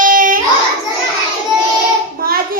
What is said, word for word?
माझे